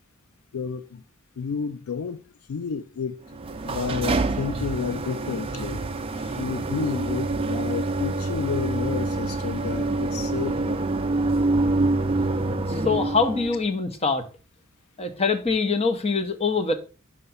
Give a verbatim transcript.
You, you don't heal it by thinking it differently. You heal it by teaching your nervous system that it's safe now. So how do you even start? Uh, therapy, you know, feels overwhelming.